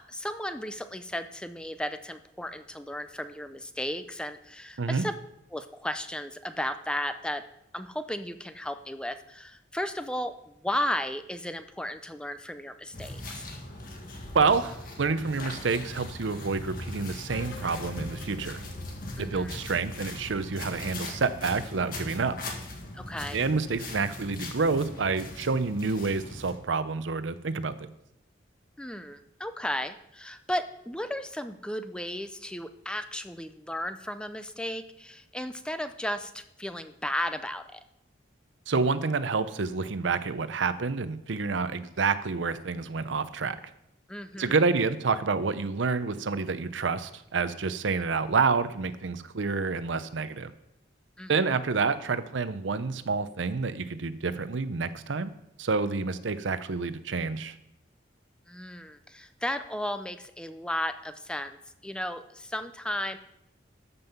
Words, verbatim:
Someone recently said to me that it's important to learn from your mistakes, and I just have a Hmm. couple of questions about that that I'm hoping you can help me with. First of all, why is it important to learn from your mistakes? Well, learning from your mistakes helps you avoid repeating the same problem in the future. It builds Hmm. strength and it shows you how to handle setbacks without giving up. Okay. And mistakes can actually lead to growth by showing you new ways to solve problems or to think about things. Hmm. Okay. But what are some good ways to actually learn from a mistake instead of just feeling bad about it? So, one thing that helps is looking back at what happened and figuring out exactly where things went off track. It's a good Mm-hmm. idea to talk about what you learned with somebody that you trust, as just saying it out loud can make things clearer and less negative. Then, Mm-hmm. after that, try to plan one small thing that you could do differently next time so the mistakes actually lead to change. Mm, that all makes a lot of sense. You know, sometimes